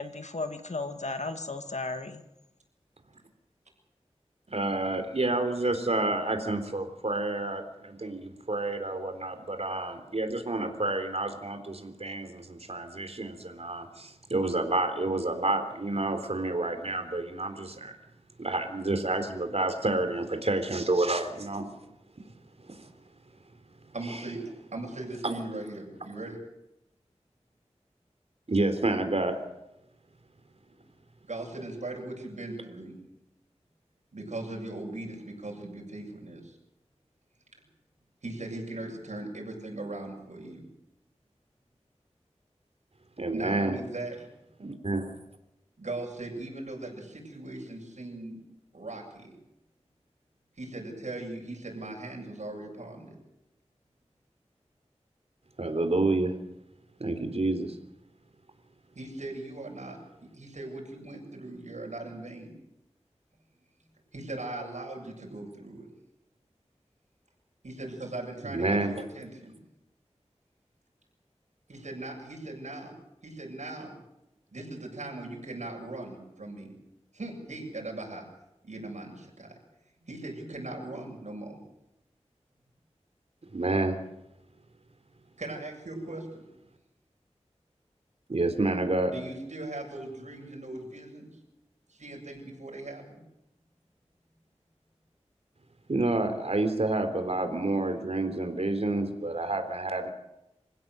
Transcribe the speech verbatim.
before we close out? I'm so sorry. Uh, yeah, I was just uh, asking for prayer. I think you prayed or whatnot, but um, yeah, just want to pray. You know, I was going through some things and some transitions, and uh, it was a lot. It was a lot, you know, for me right now. But you know, I'm just, I'm just asking for God's clarity and protection through it all. You know. I'm gonna say, I'm gonna say this to you right here. You ready? Yes, man of God. God said, in spite of what you've been through, because of your obedience, because of your faithfulness, He said He can turn everything around for you. Amen. Not only that, Amen. God said, even though that the situation seemed rocky, He said to tell you, He said, my hand was already upon it. Hallelujah. Thank you, Jesus. He said, you are not, He said, what you went through, you are not in vain. He said, I allowed you to go through it. He said, because I've been trying Amen. to get your attention. He said, now, he said, now, he said, now, this is the time when you cannot run from me. He said, you cannot run no more. Man. Can I ask you a question? Yes, man of God. Do you still have those dreams and those visions? Seeing things before they happen? You know, I used to have a lot more dreams and visions, but I haven't had